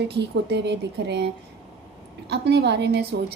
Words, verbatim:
ठीक होते हुए दिख रहे हैं, अपने बारे में सोच